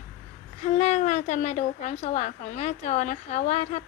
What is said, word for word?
ขั้นแรกเราจะมาดูความสว่างของหน้าจอนะคะว่าถ้า